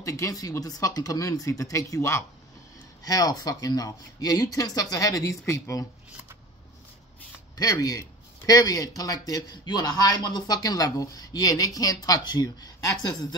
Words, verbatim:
against you with this fucking community to take you out. Hell fucking no. Yeah, you ten steps ahead of these people. Period. Period, collective. You on a high motherfucking level. Yeah, and they can't touch you. Access is